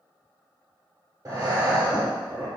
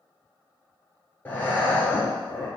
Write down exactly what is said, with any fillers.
(no speech)